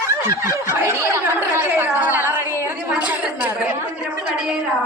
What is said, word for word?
ready